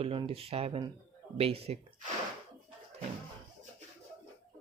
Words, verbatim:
learn the seven basic things.